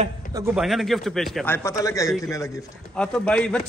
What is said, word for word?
तो भाई ने गिफ्ट पेश कर पता लग गया गिफ्ट आ तो भाई